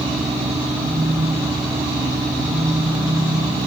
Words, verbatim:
(no speech)